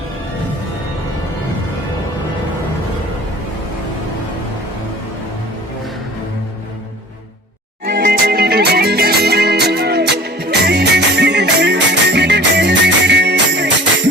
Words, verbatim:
(no speech)